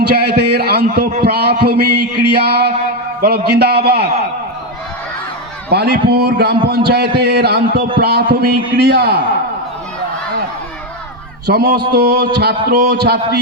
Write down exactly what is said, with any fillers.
পঞ্চায়েতের আন্তঃপ্রাথমিক ক্রিয়া বলক জিন্দাবাদ। বালিপুর গ্রাম পঞ্চায়েতের আন্তঃপ্রাথমিক ক্রিয়া সমস্ত ছাত্র ছাত্রী